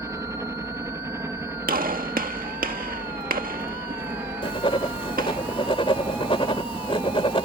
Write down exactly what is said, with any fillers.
(no speech)